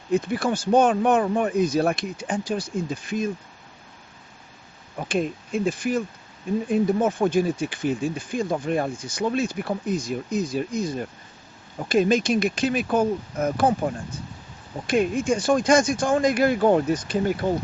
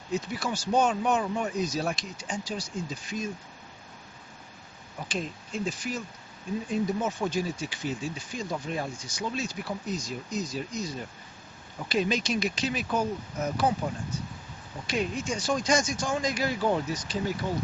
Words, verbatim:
it becomes more and more and more easy, like it enters in the field, okay, in the field, in, in the morphogenetic field, in the field of reality. Slowly it becomes easier, easier, easier, okay, making a chemical uh, component, okay, it, so it has its own egregore, this chemical